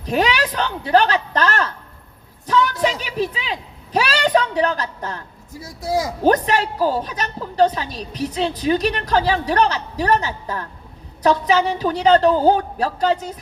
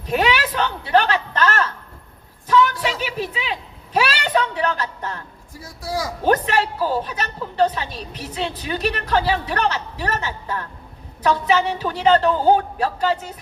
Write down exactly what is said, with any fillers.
계속 늘어갔다. 처음 생긴 빚은 계속 늘어갔다. 옷 살 거 화장품도 사니 빚은 줄기는커녕 늘어갔, 늘어났다. 적자는 돈이라도 옷 몇 가지